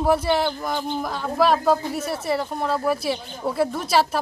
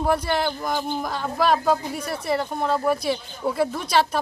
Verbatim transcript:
বলছে আব্বা আব্বা পুলিশ এসছে এরকম ওরা বলছে, ওকে দু চার